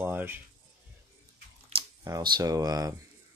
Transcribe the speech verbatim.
I also uh,